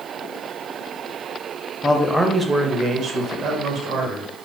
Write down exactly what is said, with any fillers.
While the armies were engaged with the utmost ardor,